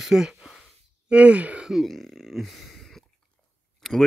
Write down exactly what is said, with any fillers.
Voi